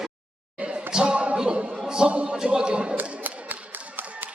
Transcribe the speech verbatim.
차윤호 성중학교